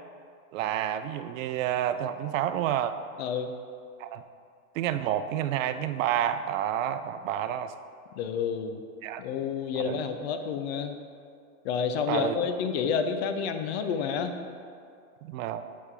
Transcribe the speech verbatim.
là ví dụ như uh, tôi học tiếng Pháp đúng không? Ừ. À, tiếng Anh một, tiếng Anh hai, tiếng Anh ba đó, ba đó. Được. Dạ. Ô, vậy là phải học hết luôn á. Rồi xong à, giờ có chứng chỉ uh, tiếng Pháp tiếng Anh hết luôn mà. Mà